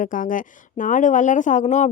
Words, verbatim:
இருக்காங்க. நாடு வல்லரசு ஆகணும்